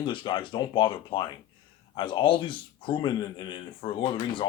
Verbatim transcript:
English guys don't bother applying, as all these crewmen in, in, in, for Lord of the Rings are